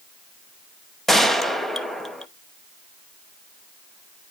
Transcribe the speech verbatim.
(no speech)